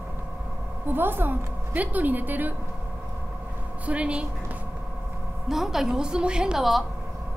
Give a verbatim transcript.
おばあさんベッドに寝てる。それになんか様子も変だわ。